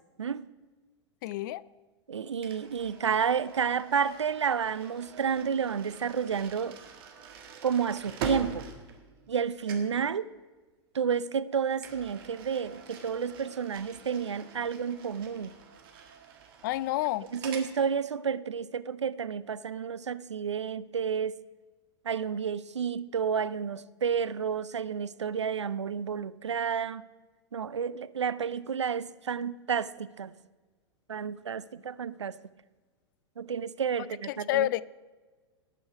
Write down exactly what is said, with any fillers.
¿m? Sí. Y, y- y cada, cada parte la van mostrando y la van desarrollando como a su tiempo. Y al final tú ves que todas tenían que ver, que todos los personajes tenían algo en común. Ay, no. Es una historia súper triste porque también pasan unos accidentes, hay un viejito, hay unos perros, hay una historia de amor involucrada. No, eh, la película es fantástica, fantástica, fantástica. No tienes que verte, Oye, qué Natalia. chévere.